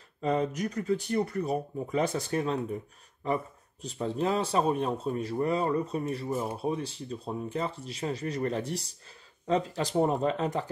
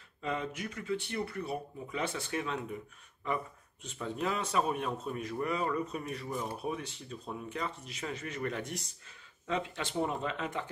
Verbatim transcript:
euh, du plus petit au plus grand. Donc là, ça serait vingt-deux. Hop, tout se passe bien, ça revient au premier joueur. Le premier joueur redécide de prendre une carte, il dit je vais jouer la dix. Hop, à ce moment-là, on va intercaler